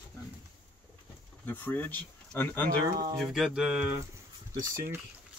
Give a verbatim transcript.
and the fridge, and under wow. you've got the the sink